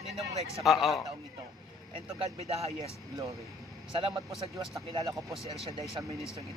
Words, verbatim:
Ninong Rex sa pagkakataong ito. And to God be the highest glory. Salamat po sa Diyos, nakilala ko po si El Shaddai sa ministry